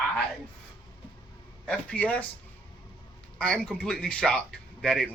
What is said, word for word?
five F P S. I am completely shocked that it